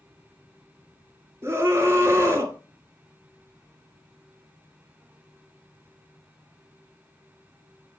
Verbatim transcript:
(no speech)